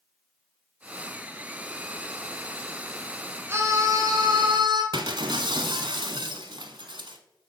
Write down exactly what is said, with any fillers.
(no speech)